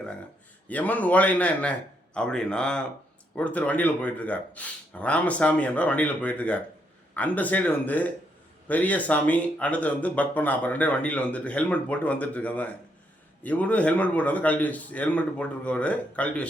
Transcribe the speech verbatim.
யமன் ஓலைன்னா என்ன அப்படின்னா, ஒருத்தர் வண்டியில் போயிட்டுருக்கார், ராமசாமி என்ற வண்டியில் போயிட்டுருக்கார். அந்த சைடு வந்து பெரிய சாமி, அடுத்து வந்து பத்மநாபன் ரெண்டே வண்டியில் வந்துட்டு ஹெல்மெட் போட்டு வந்துட்டுருக்காங்க. இவரும் ஹெல்மெட் போட்டு வந்து கழட்டி வச்சு ஹெல்மெட் போட்டுருக்கவர் கழட்டி வச்சு